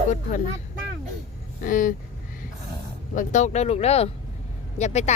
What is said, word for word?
กุดเพิ่นเออเบิ่งตกเด้อลูกเด้ออย่าไป